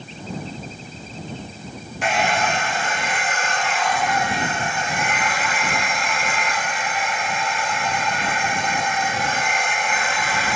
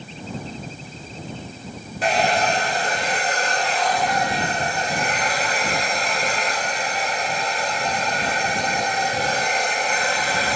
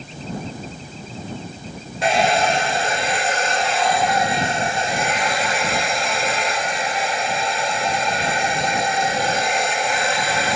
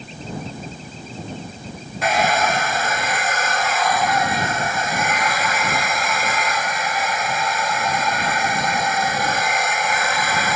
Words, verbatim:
(no speech)